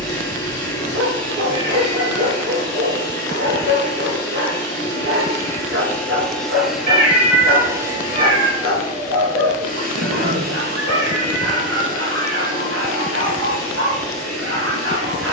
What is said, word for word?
(no speech)